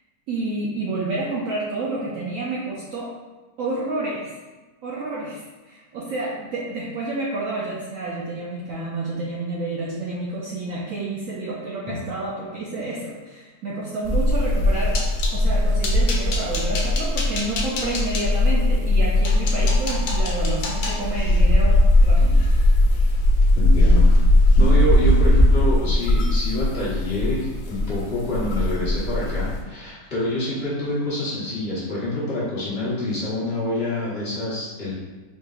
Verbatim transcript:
y, y volver a comprar todo lo que tenía me costó horrores, horrores. O sea, de- después yo me acordaba, yo decía, "Ay, yo tenía mi cama, yo tenía mi nevera, yo tenía mi cocina, ¿qué hice, Dios? ¿Qué loca estaba? ¿Por qué hice eso?". Me costó mucho recuperar, o sea, conseguir el dinero para volver a hacerlo porque no compré inmediatamente. Y aquí en mi país, pues, la evaluación se come el dinero rápido. Entiendo. No, yo, yo por ejemplo, sí, sí batallé un poco cuando me regresé para acá, pero yo siempre tuve cosas sencillas. Por ejemplo, para cocinar utilizaba una olla de esas